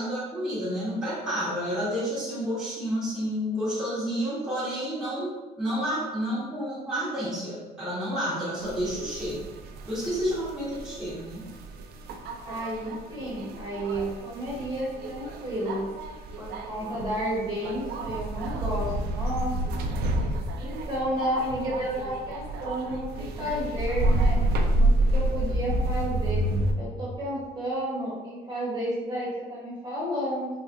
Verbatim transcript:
a comida, né, no preparo. Aí ela deixa assim um gostinho assim gostosinho, porém não não ar- não com, com ardência. Ela não arde, ela só deixa o cheiro. Por isso que se chama pimenta de cheiro, né? Aí não tem, aí eu comeria tranquilo. Por conta da ardência, eu não gosto. Nossa. Então, na amiga dela tá pensando no que fazer, né? O que eu podia fazer. Eu tô pensando em fazer isso daí que você tá me falando.